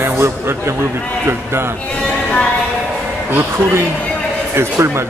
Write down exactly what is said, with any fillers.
and we'll, and we'll be just done. Recruiting is pretty much